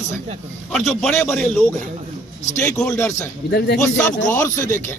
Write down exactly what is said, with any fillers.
और जो बड़े बड़े लोग हैं, स्टेक होल्डर्स हैं, वो सब गौर से देखें